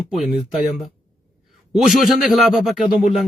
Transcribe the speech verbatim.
ਭੋਜਨ ਨਹੀਂ ਦਿੱਤਾ ਜਾਂਦਾ। ਉਹ ਸ਼ੋਸ਼ਣ ਦੇ ਖਿਲਾਫ ਆਪਾਂ ਕਦੋਂ ਬੋਲਾਂਗੇ?